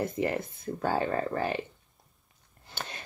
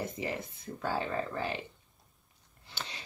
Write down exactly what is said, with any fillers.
yes, yes. Right, right, right.